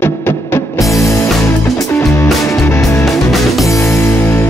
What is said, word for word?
(no speech)